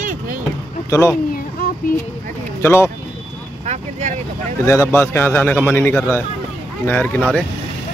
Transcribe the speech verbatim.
चलो चलो। ज़्यादा बस के यहाँ से आने का मन ही नहीं कर रहा है नहर किनारे।